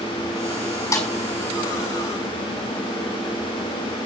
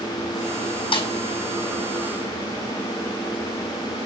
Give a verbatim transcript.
(no speech)